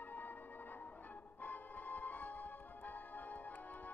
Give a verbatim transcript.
(no speech)